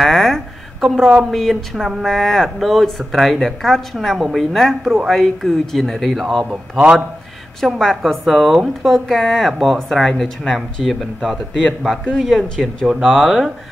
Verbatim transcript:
công ro miên năm na đôi stray để cắt năm một mình na pro ai cứ chỉ là đi lọ bẩm phật trong bát có sớm thưa ca bỏ stray nơi năm chia bần to từ tiệt bà cứ dương triển chỗ đó